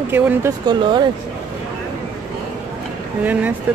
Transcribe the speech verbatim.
Qué bonitos colores. Miren este